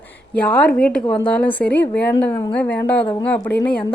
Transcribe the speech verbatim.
யார் வீட்டுக்கு வந்தாலும் சரி வேண்டவங்க வேண்டாதவங்க அப்படின்னு எந்த